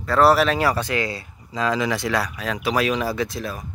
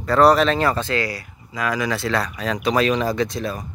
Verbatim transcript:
Pero okay lang yun kasi na ano na sila. Ayan, tumayo na agad sila oh.